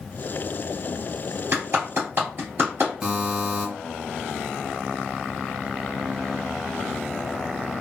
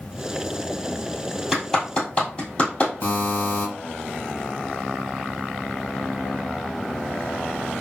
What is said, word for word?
(no speech)